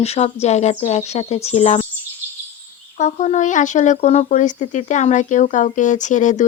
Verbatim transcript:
সব জায়গাতে একসাথে ছিলাম। কখনোই আসলে কোনো পরিস্থিতিতে আমরা কেউ কাউকে ছেড়ে দূরে